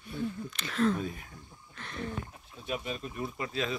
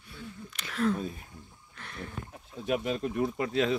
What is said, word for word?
हाँ जी, जब मेरे को जरूरत पड़ती है